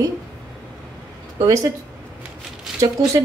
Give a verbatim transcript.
तो वैसे चाकू से